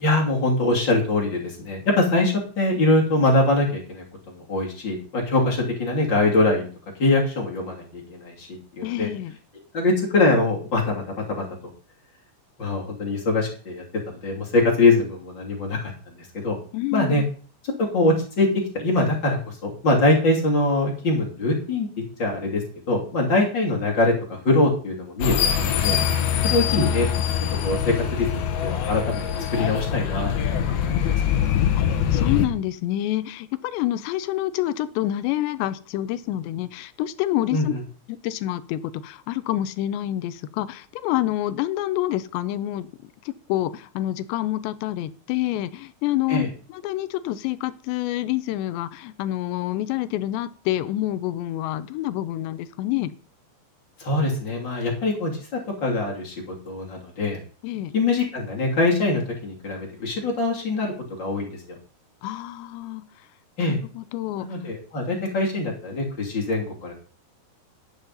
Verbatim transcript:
いや、もう本当おっしゃる通りでですね、やっぱ最初って色々と学ばなきゃいけないことも多いし、ま、教科書的なね、ガイドラインとか契約書も読まなきゃいけないしっていうので、ええ。いっかげつくらいはもうバタバタバタバタと、まあ、ほんとに忙しくてやってたので、もう生活リズムも何もなかったんですけど、うん。まあね、ちょっとこう落ち着いてきた今だからこそ、ま、大体その勤務のルーティンって言っちゃあれですけど、ま、大体の流れとかフローっていうのも見えてきたので、そのうちにね、ちょっとこう生活リズムを改めて作り直したいなっていうふうに思ってます。あ、そうなんですね。やっぱりあの最初のうちはちょっと慣れが必要ですのでね、どうしてもリズムうんうん。狂ってしまうっていうことあるかもしれないんですが、でもあのだんだんどうですかね、もう結構あの時間も経たれて、で、あの、ええ。未だにちょっと生活リズムがあの乱れてるなって思う部分はどんな部分なんですかね？そうですね。まあ、やっぱりこう時差とかがある仕事なので、ええ。勤務時間がね、会社員の時に比べて後ろ倒しになることが多いんですよ。ああ、なるええ。ほど。なので、まあ、大体会社員だったらね、くじぜん後から